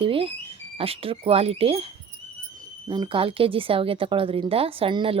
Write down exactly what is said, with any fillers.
ಹಾಕ್ತೀವಿ, ಅಷ್ಟರ ಕ್ವಾಲಿಟಿ. ನಾನು ಕಾಲು ಕೆ ಜಿ ಶಾವಿಗೆ ತಗೊಳ್ಳೋದ್ರಿಂದ ಸಣ್ಣ